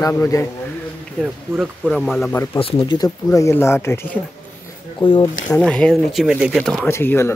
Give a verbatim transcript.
नाम हो जाए, ठीक है ना। पूरा पूरा माल हमारे पास मौजूद है, पूरा ये लाट है, ठीक है ना। कोई और दाना है नीचे में देख देता हूँ। अच्छा ये वाला